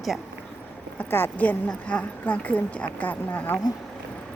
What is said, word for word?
จะอากาศเย็นนะคะกลางคืนจะอากาศหนาว